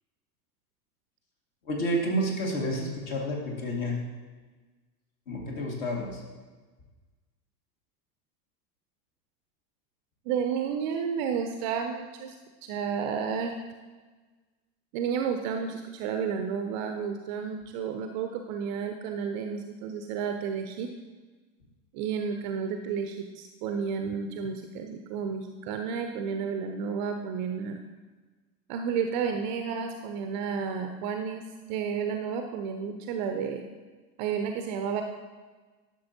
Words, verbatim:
Oye, ¿qué música solías escuchar de pequeña? ¿Cómo que te gustaba más? De niña me gustaba mucho escuchar de niña me gustaba mucho escuchar a Belanova, me gustaba mucho me acuerdo que ponía el canal de en ese entonces era Telehit, y en el canal de Telehits ponían mucha música así como mexicana, y ponían a Belanova, ponían a a Julieta Venegas, ponían a Juanes. De Belanova ponían mucho la de hay una que se llamaba